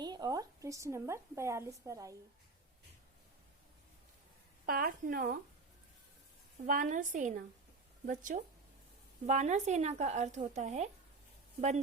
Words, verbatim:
और पृष्ठ नंबर बयालीस पर आइए। पाठ नौ, वानर सेना। बच्चों, वानर सेना का अर्थ होता है बंदर